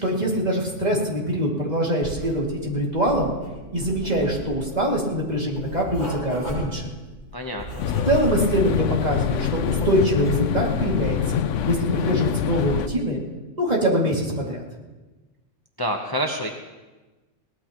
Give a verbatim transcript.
то если даже в стрессовый период продолжаешь следовать этим ритуалам и замечаешь, что усталость и напряжение накапливаются гораздо меньше. Понятно. В целом исследования показывают, что устойчивый результат появляется, если придерживаться новой рутины, ну хотя бы месяц подряд. Так, хорошо.